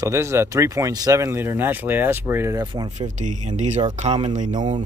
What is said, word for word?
So this is a three point seven liter naturally aspirated F one fifty, and these are commonly known